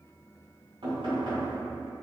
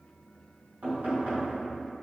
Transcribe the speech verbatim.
(no speech)